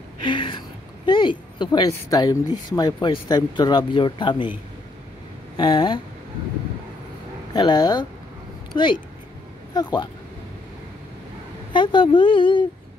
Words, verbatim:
Hey, first time. This is my first time to rub your tummy. Huh? Hello? Wait. Aqua. Aqua boo.